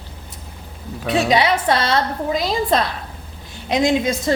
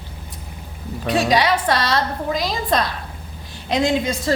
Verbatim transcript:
Kick the outside before the inside. And then if it's too